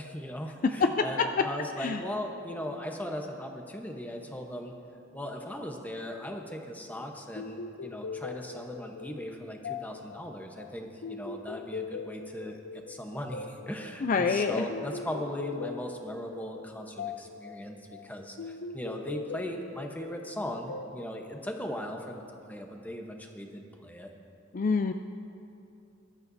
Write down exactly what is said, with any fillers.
you know? And I was like, well, you know, I saw it as an opportunity. I told them, well, if I was there, I would take his socks and, you know, try to sell it on eBay for like two thousand dollars. I think, you know, that'd be a good way to get some money. And so Right. that's probably my most memorable concert experience because, you know, they played my favorite song. You know, it took a while for them to play it, but they eventually did play it. Mm.